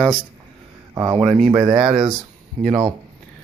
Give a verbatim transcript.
Uh, what I mean by that is, you know,